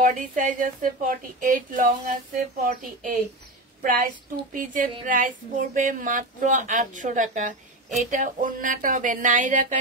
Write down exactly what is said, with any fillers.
Body size আছে forty-eight, long আছে forty-eight। Price two পিসের প্রাইস পড়বে মাত্র আটশো টাকা। এটা ওড়নাটা হবে নাইরা